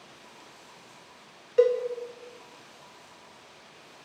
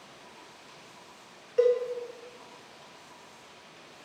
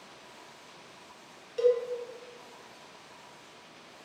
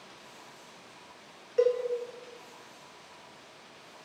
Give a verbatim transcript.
(no speech)